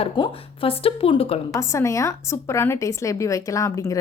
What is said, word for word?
இருக்கும். ஃபஸ்ட்டு பூண்டு குழம்பு வாசனையாக சூப்பரான டேஸ்ட்டில் எப்படி வைக்கலாம் அப்படிங்கிற